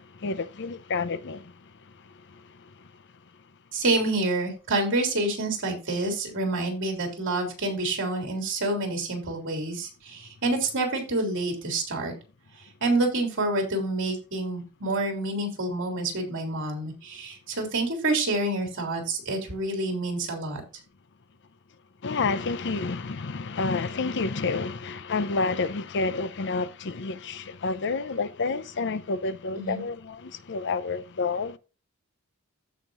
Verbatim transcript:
It really grounded me. Same here. Conversations like this remind me that love can be shown in so many simple ways, and it's never too late to start. I'm looking forward to making more meaningful moments with my mom. So, thank you for sharing your thoughts. It really means a lot. Yeah, thank you. Uh, thank you too. I'm glad that we could open up to each other like this, and I hope that both our moms feel our love